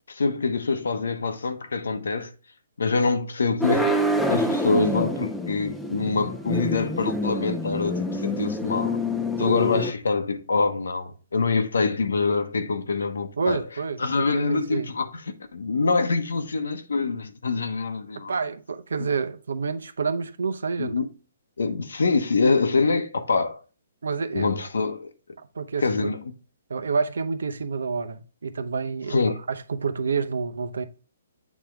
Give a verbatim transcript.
percebo porque é que as pessoas fazem a relação, porque acontece, mas eu não percebo como é que porque uma comunidade parlamentar representou-se mal. Tu agora vais ficar tipo, oh não, eu não ia votar em ti, mas agora fiquei com pena, vou votar. Pois, pois. Estás a ver? É assim. Tipo, não é assim que funcionam as coisas, estás a ver? Tipo, epá, quer dizer, pelo menos esperamos que não seja. Não? Sim, sim, a cena é que, opá, mas é, uma pessoa, porque, quer assim, dizer, não. Eu, eu acho que é muito em cima da hora e também eu acho que o português não, não tem